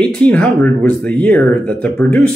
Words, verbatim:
eighteen hundred was the year that the producer